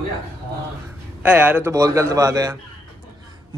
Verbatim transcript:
है यार, तो बहुत गलत बात है।